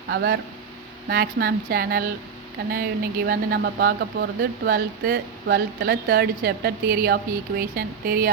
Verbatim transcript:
அவர் maths ma'am channel. கண்ணா இன்றைக்கி வந்து நம்ம பார்க்க போகிறது டுவெல்த்து டுவெல்த்தில் third chapter theory of equation. Theory